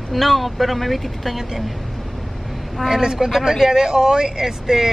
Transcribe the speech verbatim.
No, pero maybe Titita ya tiene. Ah, eh, les cuento que el día de hoy, este...